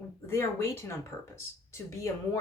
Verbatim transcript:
They are waiting on purpose to be a more